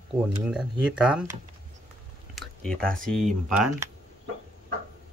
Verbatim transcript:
kuning dan hitam. Kita simpan.